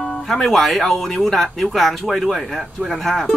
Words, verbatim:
ถ้าไม่ไหวเอานิ้วนะนิ้วกลางช่วยด้วยนะช่วยกันทาบ